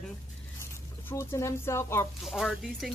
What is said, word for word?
fruits in themselves, or or these things